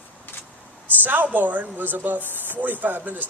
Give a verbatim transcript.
Selborne was about forty-five minutes